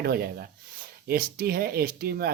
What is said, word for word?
हो जाएगा। S T है, एस टी में